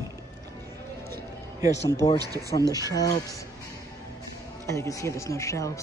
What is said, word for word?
Here's some boards to, from the shelves. As you can see, there's no shelves.